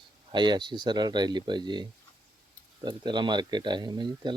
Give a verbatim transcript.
हाय अशी सरळ राहिली पाहिजे, तर त्याला मार्केट आहे. म्हणजे त्याला